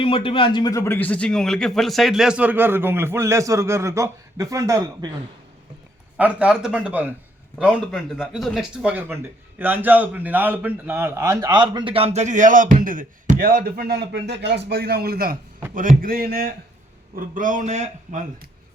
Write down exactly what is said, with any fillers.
மட்டுமே அஞ்சு மீட்டர் பிடிக்கும் ஸ்டிச்சிங் உங்களுக்கு. ஃபுல் சைட் லேஸ் ஒர்க் வேறு இருக்கும் உங்களுக்கு. ஃபுல் லேஸ் ஒர்க் வேறு இருக்கும். டிஃப்ரெண்ட்டாக இருக்கும். அடுத்து அடுத்த பிரிண்ட் பாருங்கள். ரவுண்டு பிரிண்ட் தான் இது. நெக்ஸ்ட் பார்க்குற பிரிண்ட் இது அஞ்சாவது பிரிண்ட். நாலு பிரிண்ட் நாலு அஞ்சு ஆறு பிரிண்ட் காமிச்சாச்சு. இது ஏழாவது பிரிண்ட். இது ஏழாவது டிஃப்ரெண்டான பிரிண்ட்டு. கலர்ஸ் பார்த்தீங்கன்னா உங்களுக்கு தான் ஒரு க்ரீனு, ஒரு ப்ரௌனு,